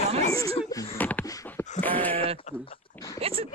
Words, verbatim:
Uh, it's a